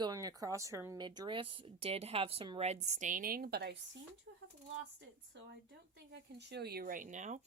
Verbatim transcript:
going across her midriff did have some red staining, but I seem to have lost it, so I don't think I can show you right now.